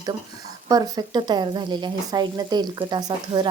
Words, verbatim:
एकदम परफेक्ट तयार झालेले आहे. साईडनं तेलकट असा थर